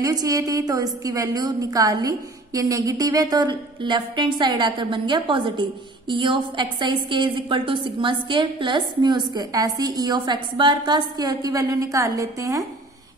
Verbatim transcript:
Value चाहिए थी तो इसकी वैल्यू निकाली, ये नेगेटिव है तो लेफ्ट हैंड साइड आकर बन गया positive. E of x I square is equal to sigma square plus mu square. ऐसी ई ऑफ एक्स बार का स्क्वायर की वैल्यू निकाल लेते हैं।